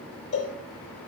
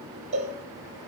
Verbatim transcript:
(no speech)